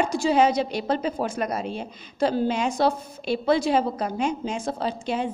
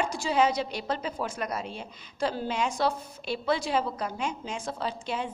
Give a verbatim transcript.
अर्थ जो है जब एप्पल पे फोर्स लगा रही है तो मैस ऑफ एप्पल जो है वो कम है, मैस ऑफ अर्थ क्या है